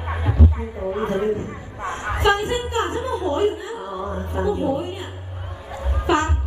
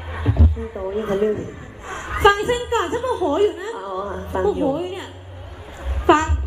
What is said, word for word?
ไม่โตนี่ทะลึ่งฟังฉันก่อนฉันโมโหอยู่นะโมโหอยู่เนี่ยฟัง